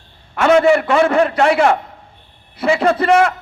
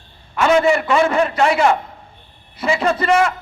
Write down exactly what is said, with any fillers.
আমাদের গর্বের জায়গা শেখ হাসিনা